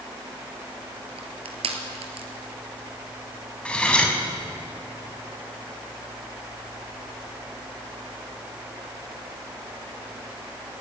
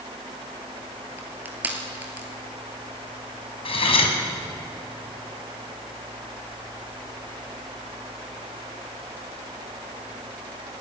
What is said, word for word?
(no speech)